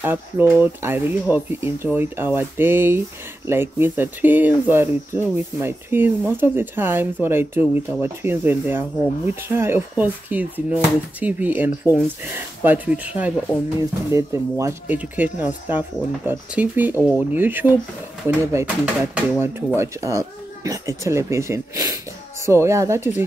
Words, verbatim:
upload. I really hope you enjoyed our day, like with the twins, what we do with my twins. Most of the times what I do with our twins when they are home, we try, of course kids, you know, with T V and phones, but we try by all means to let them watch educational stuff on the T V or on YouTube whenever it is that they want to watch uh, a television. So yeah, that is it.